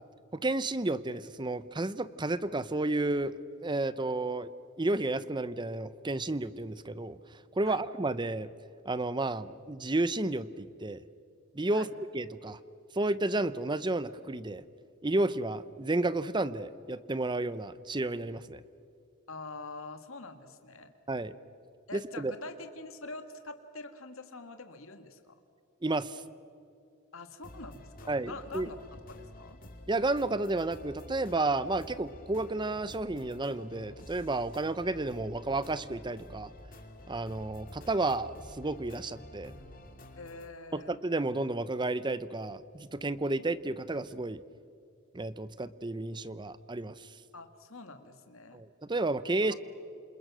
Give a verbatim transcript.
保険診療っていうんです。その風邪と風邪とかそういう、えー、と医療費が安くなるみたいなのを保険診療って言うんですけど、これはあくまであの、まあ、自由診療って言って、美容整形とかそういったジャンルと同じようなくくりで、医療費は全額負担でやってもらうような治療になりますね。ああ、そうなんですね。はい。でえ、すので、じゃあ具体的にそれを使ってる患者さんはでもいるんですか？います。あ、そうなんですか。はい。が、がんの方とかですか？いや、がんの方ではなく、例えば、まあ、結構高額な商品にはなるので、例えばお金をかけてでも若々しくいたいとか、あの方がすごくいらっしゃって、へ使ってでもどんどん若返りたいとか、ずっと健康でいたいっていう方がすごい、えー、と使っている印象があります。あ、そうなんですね。例えば、まあ経営